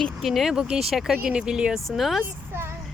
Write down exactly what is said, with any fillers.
İlk günü, bugün şaka günü biliyorsunuz.